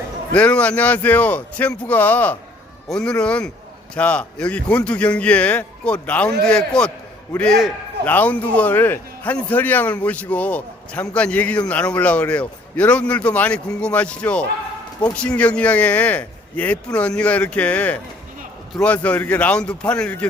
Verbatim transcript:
네, 여러분 안녕하세요. 챔프가 오늘은 자 여기 곤투 경기의 꽃 라운드의 꽃 우리 라운드걸 한설이 양을 모시고 잠깐 얘기 좀 나눠보려고 그래요. 여러분들도 많이 궁금하시죠? 복싱 경기장에 예쁜 언니가 이렇게 들어와서 이렇게 라운드 판을 이렇게